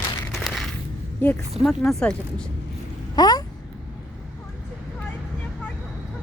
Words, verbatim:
Ye kısırmak nasıl acıkmış? He?